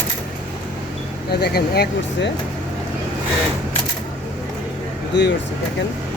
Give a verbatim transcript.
দেখেন এক উঠছে, দুই উঠছে, দেখেন